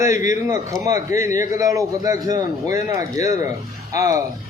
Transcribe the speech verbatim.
વીરના ખમા કહીને એક દાડો કદાચ કોઈના ઘેર આ